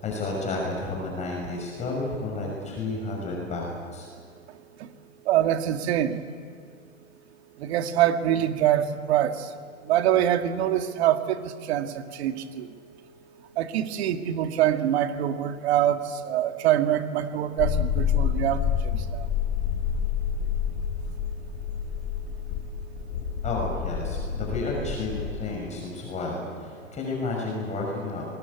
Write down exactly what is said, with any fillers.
I saw a jacket from the nineties sold for like three hundred bucks. Oh, that's insane. The gas hype really drives the price. By the way, have you noticed how fitness trends have changed too? I keep seeing people trying to micro workouts, uh, try mic- micro workouts in virtual reality gyms now. Oh, yes, the V R chip thing seems wild. Can you imagine working out